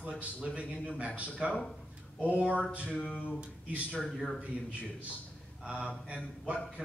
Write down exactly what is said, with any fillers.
Catholics living in New Mexico or to Eastern European Jews. Um, and what can